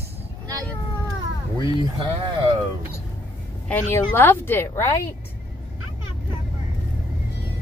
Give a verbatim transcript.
We have. And you loved it, right?